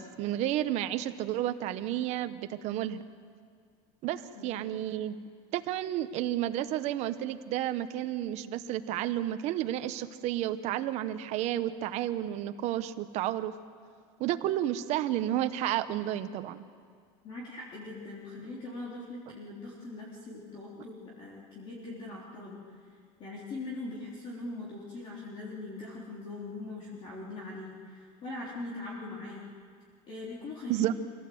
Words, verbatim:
من غير ما يعيش التجربة التعليمية بتكاملها. بس يعني ده كمان المدرسة زي ما قلت لك ده مكان مش بس للتعلم، مكان لبناء الشخصية والتعلم عن الحياة والتعاون والنقاش والتعارف، وده كله مش سهل ان هو يتحقق اونلاين طبعا. معاكي حق جدا، وخليني كمان اضيف لك ان الضغط النفسي والتوتر بقى كبير جدا على الطلبه. يعني كتير منهم بيحسوا انهم مضغوطين عشان لازم ينجحوا في نظام هم مش متعودين عليه ولا عارفين يتعاملوا معاه. إيه، بيكونوا خايفين بالظبط